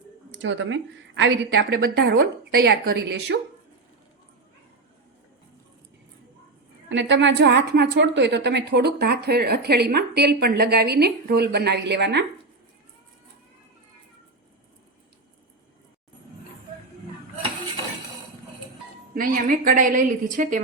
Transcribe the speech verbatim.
જો તમે આવી રીતે આપણે બધા રોલ તૈયાર કરી લેશું। અને તમારે જો હાથમાં છોડતો હોય તો તમે થોડુંક હાથ હથેળીમાં તેલ પણ લગાવીને રોલ બનાવી લેવાના। ને અહીંયા મેં કડાઈ લઈ લીધી છે, તેમાં